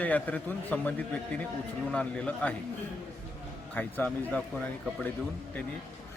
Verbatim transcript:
यात्रेतून संबंधित व्यक्तीने उचलून आणलेलं आहे. खायचं आमिष दाखवून आणि कपडे देऊन त्यांनी